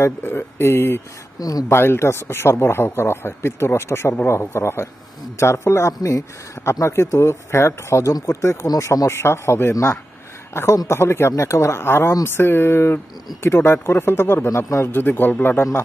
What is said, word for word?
এই বাইলটা সরবরাহ করা হয়, পিত্তরসটা সরবরাহ করা হয়, যার ফলে আপনি আপনার কিন্তু ফ্যাট হজম করতে কোনো সমস্যা হবে না। এখন তাহলে কি আপনি একেবারে আরামসে কিটো ডায়েট করে ফেলতে পারবেন আপনার যদি গল ব্লাডার না